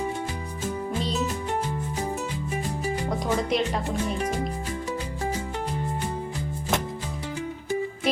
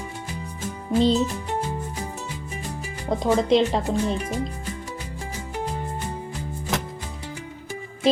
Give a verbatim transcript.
मीठ व थोडं तेल टाकून घ्यायचं.